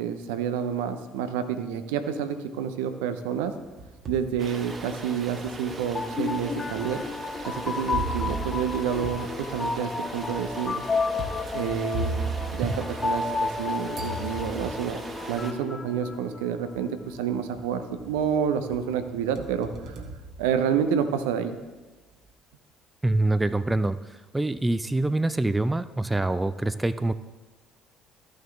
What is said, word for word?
eh, se había dado más, más rápido. Y aquí, a pesar de que he conocido personas desde casi hace cinco o seis meses también, así que pues he llegado justamente a este punto de decir, eh, ya esta persona es así, son compañeros con los que de repente pues salimos a jugar fútbol, hacemos una actividad, pero eh, realmente no pasa de ahí. Mm, ok, comprendo. Oye, ¿y si dominas el idioma? O sea, ¿o crees que hay como